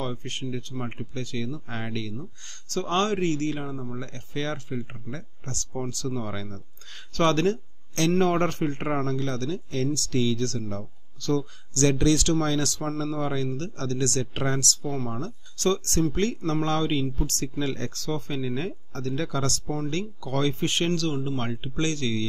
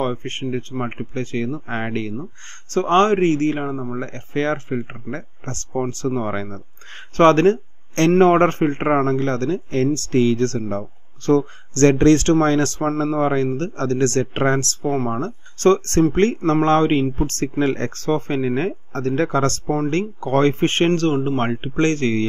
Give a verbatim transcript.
Coefficient വെച്ച് multiply ചെയ്യുന്നു, add ചെയ്യുന്നു. സോ ആ ഒരു രീതിയിലാണ് നമ്മളുടെ എഫ് എ ആർ ഫിൽറ്ററിൻ്റെ റെസ്പോൺസ് എന്ന് പറയുന്നത്. സോ അതിന് എൻ ഓർഡർ ഫിൽറ്റർ ആണെങ്കിൽ അതിന് എൻ സ്റ്റേജസ് ഉണ്ടാവും. So Z raise to minus one എന്ന് പറയുന്നത് അതിന്റെ സെഡ് ട്രാൻസ്ഫോം ആണ്. സോ സിംപ്ലി നമ്മൾ ആ ഒരു ഇൻപുട്ട് സിഗ്നൽ എക്സ് ഓഫ് എന്നിനെ അതിന്റെ കറസ്പോണ്ടിങ് കോഎഫിഷ്യൻസ് കൊണ്ട് മൾട്ടിപ്ലൈ ചെയ്യുക.